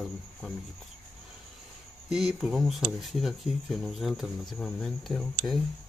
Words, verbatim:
amiguitos. Y pues vamos a decir aquí que nos dé alternativamente, ok.